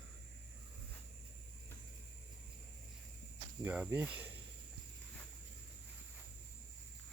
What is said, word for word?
Grabe.